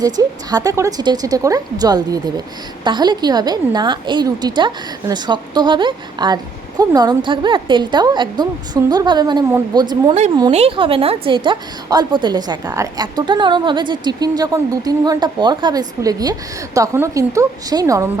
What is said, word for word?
দিয়েছি, হাতে করে ছিটে ছিটে করে জল দিয়ে দেবে। তাহলে কি হবে না, এই রুটিটা শক্ত হবে আর খুব নরম থাকবে, আর তেলটাও একদম সুন্দরভাবে মানে মনে মনেই হবে না যে এটা অল্প তেলে সেঁকা, আর এতটা নরম হবে যে টিফিন যখন দু তিন ঘন্টা পর খাবে স্কুলে গিয়ে তখনও কিন্তু সেই নরম